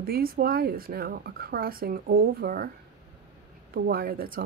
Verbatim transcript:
These wires now are crossing over the wire that's on